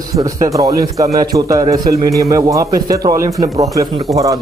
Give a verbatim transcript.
Seth Rollins का match होता है रेसलमेनिया में, वहां पे सेथ रॉलिंस ने ब्रॉक लेसनर को हरा